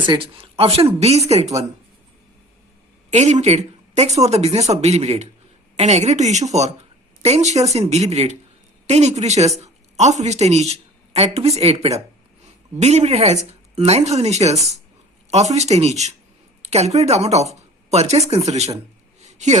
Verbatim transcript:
assets. Option B is correct one. A Limited takes over the business of B Limited and agreed to issue for ten shares in B Limited, ten equity shares of rupees ten each at rupees eight paid up. B Limited has nine thousand shares of rupees ten each. Calculate the amount of purchase consideration. Here